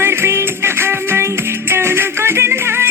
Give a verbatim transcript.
(no speech)